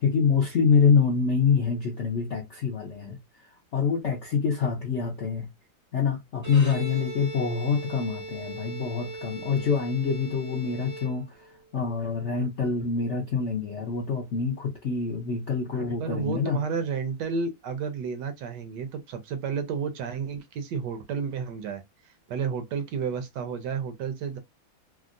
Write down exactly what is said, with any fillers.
क्योंकि मोस्टली मेरे नॉन में ही हैं जितने भी टैक्सी वाले हैं, और वो टैक्सी के साथ ही आते हैं, है ना। अपनी गाड़ियाँ लेके बहुत कम आते हैं भाई, बहुत कम। और जो आएंगे भी तो वो मेरा क्यों रेंटल मेरा क्यों लेंगे यार, वो तो अपनी खुद की व्हीकल को वो पर वो करेंगे ना। तुम्हारा रेंटल अगर लेना चाहेंगे तो सबसे पहले तो वो चाहेंगे कि किसी होटल में हम जाए, पहले होटल की व्यवस्था हो जाए, होटल से